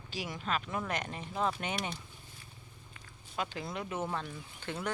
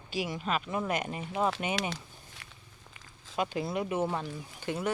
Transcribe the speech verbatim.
กิ่งหักนู่นแหละนี่รอบนี้นี่พอถึงฤดูมันถึงฤ